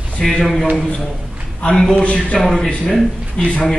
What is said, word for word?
재정연구소 안보실장으로 계시는 이상현